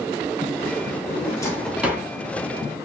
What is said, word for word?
(no speech)